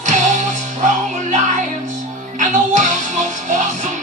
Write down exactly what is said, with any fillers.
All the strong lives and the world's most awesome